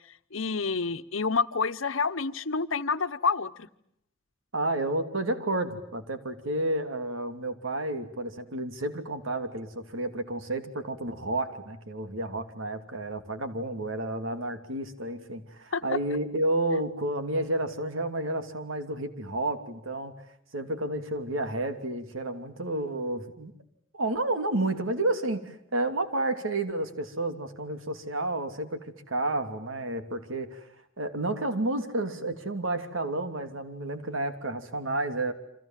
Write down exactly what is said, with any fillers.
E, e uma coisa realmente não tem nada a ver com a outra. Ah, eu estou de acordo, até porque ah, o meu pai, por exemplo, ele sempre contava que ele sofria preconceito por conta do rock, né? Quem ouvia rock na época era vagabundo, era anarquista, enfim. Aí eu, com a minha geração já é uma geração mais do hip hop, então sempre quando a gente ouvia rap, a gente era muito. Bom, não, não muito, mas digo assim, é, uma parte aí das pessoas do nosso convívio social sempre criticavam, né? Porque é, não que as músicas eh, tinham baixo calão, mas na- me lembro que na época Racionais